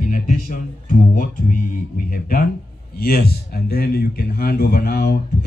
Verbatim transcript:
in addition to what we, we have done. Yes. And then you can hand over now to